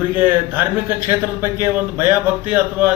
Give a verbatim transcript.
ಇವರಿಗೆ ಧಾರ್ಮಿಕ ಕ್ಷೇತ್ರದ ಬಗ್ಗೆ ಒಂದು ಭಯ ಭಕ್ತಿ ಅಥವಾ